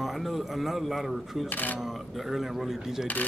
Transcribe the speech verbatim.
I know I know a lot of recruits, uh, the early enrollee D J did.